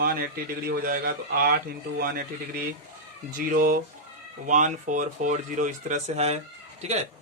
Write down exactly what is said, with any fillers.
One eighty degree हो जाएगा। तो आठ into one eighty degree zero one four four zero इस तरह से है, ठीक है।